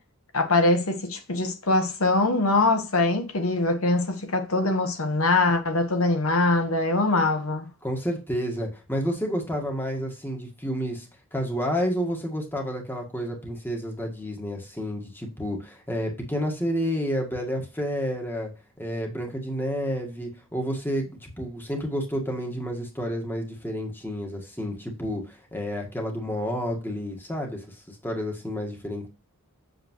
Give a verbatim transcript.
Aparece esse tipo de situação, nossa, é incrível. A criança fica toda emocionada, toda animada. Eu amava. Com certeza. Mas você gostava mais assim de filmes casuais ou você gostava daquela coisa princesas da Disney, assim, de tipo eh, Pequena Sereia, Bela e a Fera, eh, Branca de Neve? Ou você, tipo, sempre gostou também de umas histórias mais diferentinhas, assim, tipo eh, aquela do Mowgli, sabe? Essas histórias assim mais diferentes.